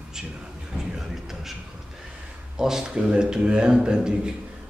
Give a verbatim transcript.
csinálni a kiállításokat. Azt követően pedig